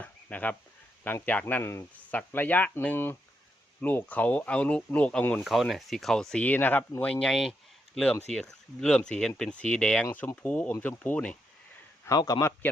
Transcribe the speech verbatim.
นะครับหลังจากนั้นสักระยะหนึ่งลูกเขาเอาลูกองุ่นเขาเนี่ยสีเขาสีนะครับหน่วยใหญ่เริ่มสีเริ่มสีเห็นเป็นสีแดงชมพูอมชมพูนี่เขาก็มา